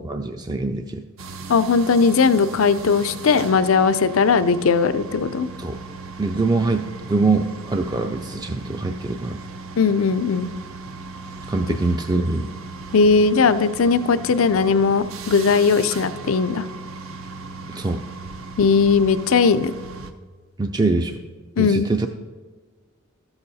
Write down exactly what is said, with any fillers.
感じ、再現できる。あ、本当に全部解凍して混ぜ合わせたら出来上がるってこと？そうで、具も入っ具もあるから別にちゃんと入ってるから、うんうんうん、完璧に作れる。えー、じゃあ別にこっちで何も具材用意しなくていいんだ。そう。えー、めっちゃいいね。めっちゃいいでしょ。うん、絶対